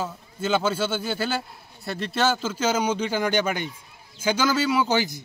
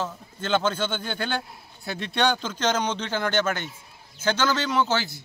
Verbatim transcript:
जिला परिषद जी थे से द्वितीय तृतीय मु दुईटा नड़िया बाड़े से दिन भी मुझे